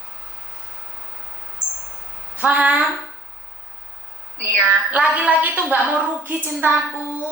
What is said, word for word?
Paham? Iya. Laki-laki tuh nggak mau rugi cintaku.